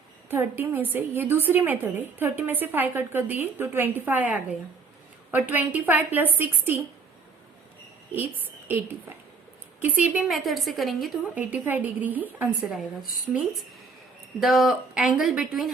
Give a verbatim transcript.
Thirty में से, ये दूसरी मेथड है, थर्टी में से फाइव कट कर दिए तो ट्वेंटी फाइव आ गया, और twenty five plus sixty it's eighty five. किसी भी मेथड से करेंगे तो एटी फाइव डिग्री ही आंसर आएगा। Means the angle between